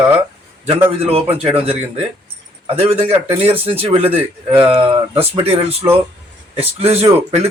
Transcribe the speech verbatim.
జెండా వీధులు ఓపెన్ చేయడం జరిగింది. అదేవిధంగా టెన్ ఇయర్స్ నుంచి వీళ్ళది డ్రెస్ మెటీరియల్స్లో ఎక్స్క్లూజివ్ పెళ్లి